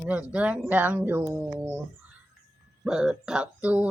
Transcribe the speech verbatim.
กำลังอยู่เปิดประตู